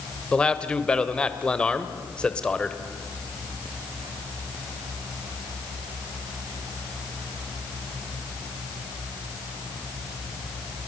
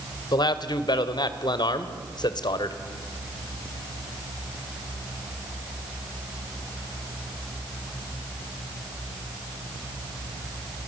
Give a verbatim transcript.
They'll have to do better than that, Glenarm, said Stoddard.